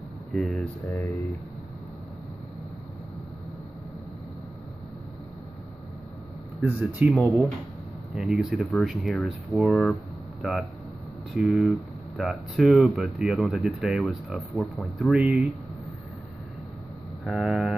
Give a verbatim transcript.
is a this is a T-Mobile, and you can see the version here is four point two point two, but the other ones I did today was a four point three. Uh,